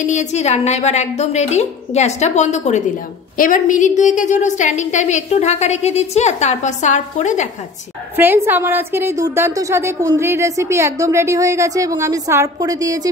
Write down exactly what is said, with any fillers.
নিয়েছি, রান্না এবার একদম রেডি। গ্যাসটা বন্ধ করে দিলাম। এবার মিনিট দুয়েকের জন্য স্ট্যান্ডিং টাইমে একটু ঢাকা রেখে দিচ্ছি আর তারপর সার্ভ করে দেখাচ্ছি। ফ্রেন্ডস, আমার আজকের এই দুর্দান্ত স্বাদে কুঁদরির রেসিপি একদম রেডি হয়ে গেছে এবং আমি সার্ভ করে দিয়েছি।